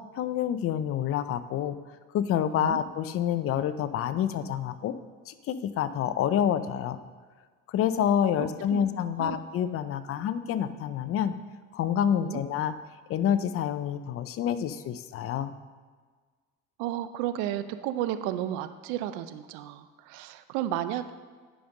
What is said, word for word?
평균 기온이 올라가고 그 결과 도시는 열을 더 많이 저장하고 식히기가 더 어려워져요. 그래서 열섬 현상과 기후변화가 함께 나타나면 건강 문제나 에너지 사용이 더 심해질 수 있어요. 어 그러게 듣고 보니까 너무 아찔하다 진짜. 그럼 만약